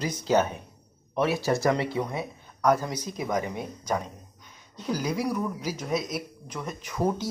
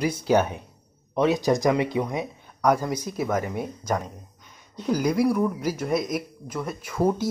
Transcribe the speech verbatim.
Bridge क्या है और यह चर्चा में क्यों है, आज हम इसी के बारे में जानेंगे। देखिए, लिविंग रूट ब्रिज जो है एक जो है छोटी